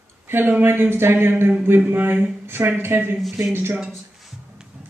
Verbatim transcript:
Hello, my name's Daniel and I'm with my friend Kevin playing the drums.